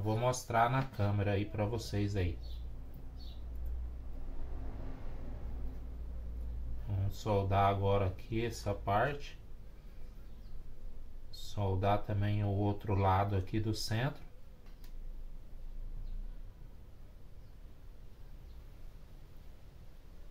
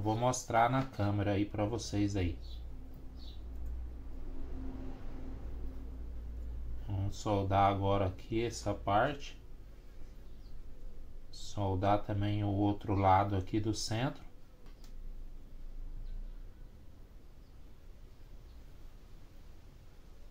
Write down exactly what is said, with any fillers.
Vou mostrar na câmera aí para vocês aí. Vamos soldar agora aqui essa parte. Soldar também o outro lado aqui do centro.